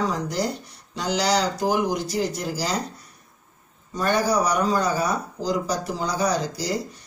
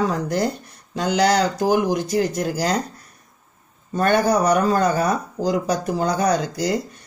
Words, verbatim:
வந்து நல்லா தோல் உரித்து வச்சுருக்கேன். மிளகா வர மிளகா ஒரு பத்து மிளகா இருக்குது.